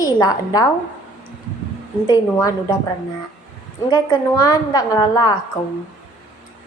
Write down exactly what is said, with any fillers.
ila daw ente nuan udah pernah enggak kenuan enggak ngelalakong